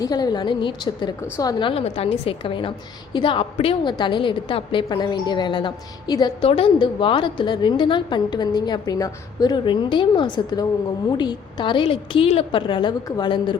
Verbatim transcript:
அதிக அளவிலான நீர்ச்சத்து இருக்குது. ஸோ அதனால் நம்ம தண்ணி சேர்க்க வேணாம். இதை அப்படியே உங்கள் தலையில் எடுத்து அப்ளை பண்ண வேண்டிய வேலை தான். இதை தொடர்ந்து வாரத்தில் ரெண்டு நாள் பண்ணிட்டு வந்தீங்க அப்படின்னா வெறும் ரெண்டே மாதத்தில் உங்கள் முடி தரையில் கீழே படுற அளவுக்கு வளர்ந்துருக்கும்.